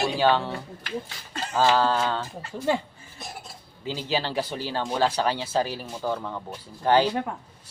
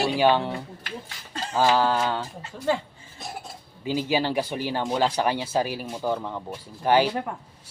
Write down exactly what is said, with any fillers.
niyang uh, binigyan ng gasolina mula sa kanyang sariling motor, mga bossing. Kahit